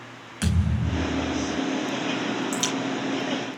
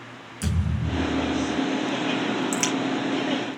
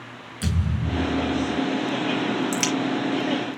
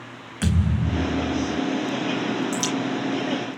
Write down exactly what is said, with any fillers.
(no speech)